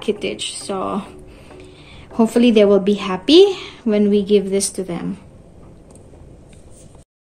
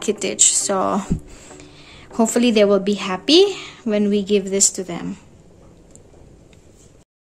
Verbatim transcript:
kittage. So hopefully they will be happy when we give this to them.